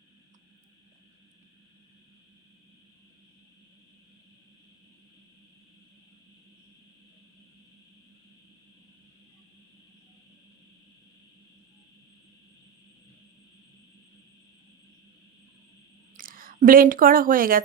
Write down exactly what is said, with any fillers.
Blend করা হয়ে গেছে।